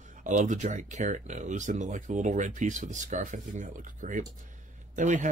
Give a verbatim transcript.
I love the giant carrot nose and the, like the little red piece with the scarf. I think that looks great. Then we have